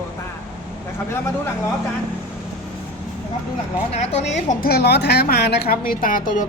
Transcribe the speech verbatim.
โตต้านะครับเดี๋ยวเรามาดูหลังล้อกันนะครับดูหลังล้อนะตัวนี้ผมเทิร์นล้อแท้มานะครับมีตาโตโย